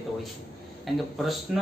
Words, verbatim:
હોય છે. કારણ કે પ્રશ્ન